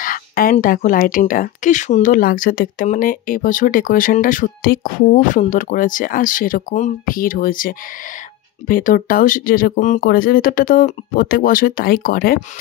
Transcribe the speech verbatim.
And দেখো লাইটিংটা কি সুন্দর লাগছে দেখতে, মানে এবছর ডেকোরেশনটা সত্যিই খুব সুন্দর করেছে আর সেরকম ভিড় হয়েছে। ভেতরটাও যেরকম করেছে, ভেতরটা তো প্রত্যেক বছর তাই করে,